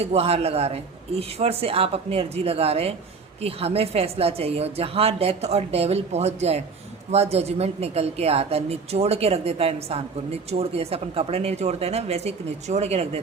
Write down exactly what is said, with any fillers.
गुहार लगा रहे हैं, ईश्वर से आप अपनी अर्जी लगा रहे हैं कि हमें फैसला चाहिए। और जहाँ डेथ और डेविल पहुँच जाए वह जजमेंट निकल के आता है, निचोड़ के रख देता है इंसान को, निचोड़ के, जैसे अपन कपड़े नहीं निचोड़ते हैं ना, वैसे निचोड़ के रख देता है।